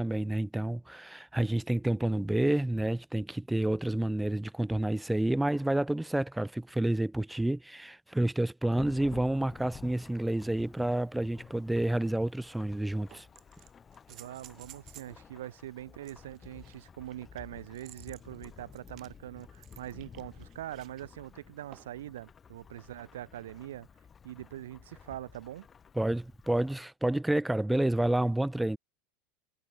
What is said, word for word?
também, né? Então, a gente tem que ter um plano B, né? A gente tem que ter outras maneiras de contornar isso aí, mas vai dar tudo certo, cara. Fico feliz aí por ti, pelos teus planos e vamos marcar assim esse inglês aí pra, pra gente poder realizar outros sonhos juntos. Vamos, vamos sim. Acho que vai ser bem interessante a gente se comunicar mais vezes e aproveitar para estar marcando mais encontros. Cara, mas assim, eu vou ter que dar uma saída, eu vou precisar até a academia e depois a gente se fala, tá bom? Pode, pode, pode crer, cara. Beleza, vai lá, um bom treino.